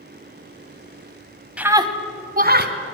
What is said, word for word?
(no speech)